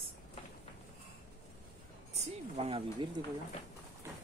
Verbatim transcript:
Sí, van a vivir, digo yo.